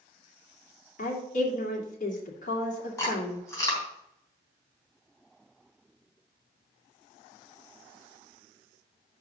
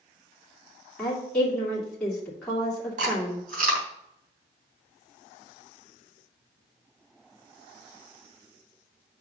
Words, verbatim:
As ignorance is the cause of crime.